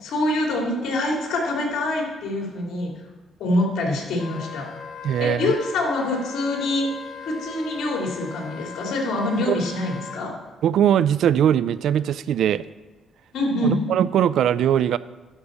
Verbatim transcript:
そういうのを見て、あ、いつか食べたいっていうふうに思ったりしていました。え、ゆうきえーさんは普通に、普通に料理する感じですか？それともあんまり料理しないんですか？僕も実は料理めちゃめちゃ好きで、うんう子供のん。頃から料理が